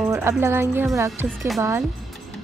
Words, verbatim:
और अब लगाएंगे हम राक्षस के बाल।